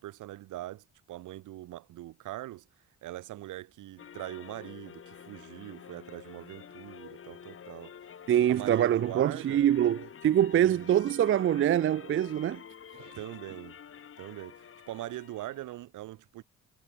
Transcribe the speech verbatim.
personalidades. Tipo, a mãe do, Ma- do Carlos, ela é essa mulher que traiu o marido, que fugiu, foi atrás de uma aventura, tal, tal, tal. A Sim, Maria trabalhou no Eduarda, prostíbulo. Fica o peso todo isso. sobre a mulher, né? O peso, né? Também, também. Tipo, a Maria Eduarda, ela é um, ela é um tipo